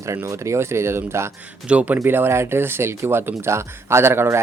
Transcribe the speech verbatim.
मित्रांनो तर व्यवस्थित तुमचा जो पण बिलावर ॲड्रेस असेल किंवा तुमचा आधार कार्डवर